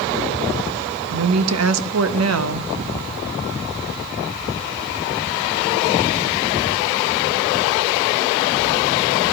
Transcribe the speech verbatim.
No need to ask for it now.